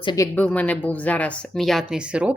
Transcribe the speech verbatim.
Це б якби в мене був зараз м'ятний сироп,